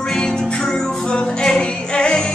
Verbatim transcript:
Read the proof of A A.